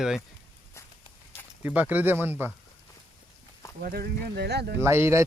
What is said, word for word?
ती बकरी दे म्हण पा वाटून घेऊन जायला लाई राय